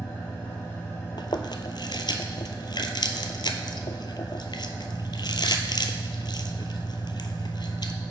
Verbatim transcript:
(no speech)